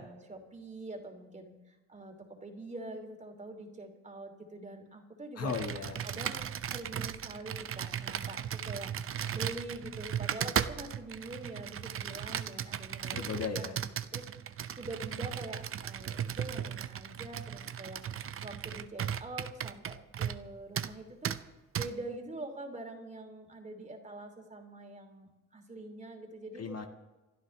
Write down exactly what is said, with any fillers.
Shopee atau mungkin, eee, Tokopedia gitu tahu-tahu di check out gitu dan aku tuh juga Oh, iya. kadang sering menyesali sih Kak, kenapa aku kayak beli gitu padahal aku tuh masih bingung ya bisa dibilang dengan adanya Berbeda ya? notifikasi terus tiba-tiba kayak, eee, itu nggak ingat aja terus kayak waktu di check out sampai ke rumah itu tuh beda gitu loh Kak, barang yang ada di etalase sama yang aslinya gitu jadi tuh Terima